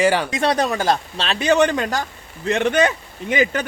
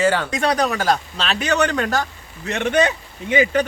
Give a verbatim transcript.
പേരാണ്. ഈ സമയത്ത് കൊണ്ടല്ല നടിയെ പോലും വേണ്ട, വെറുതെ ഇങ്ങനെ ഇട്ട